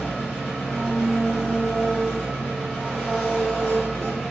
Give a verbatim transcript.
(no speech)